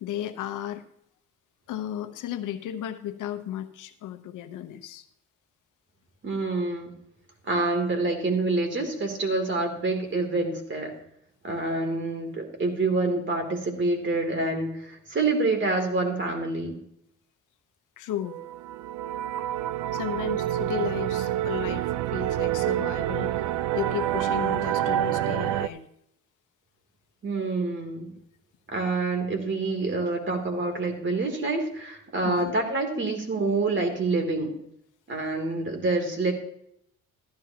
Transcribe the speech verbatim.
They are uh, celebrated but without much uh, togetherness. Mm. And like in villages, festivals are big events there, and everyone participated and celebrate as one family. True. Sometimes city lives life feels like survival. You keep pushing just to stay ahead. Hmm. And if we uh, talk about like village life, uh, Hmm. that life feels more like living, and there's like